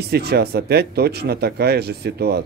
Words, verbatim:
Сейчас опять точно такая же ситуация.